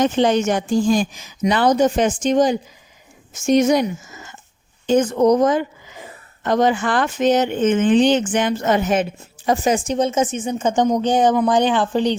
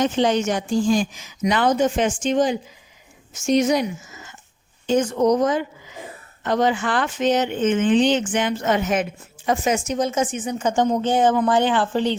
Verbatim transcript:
खिलाई जाती हैं। Now the festival season is over, hour half year yearly exams are head. अब festival का सीज़न ख़त्म हो गया है, अब हमारे हाफ ईयरली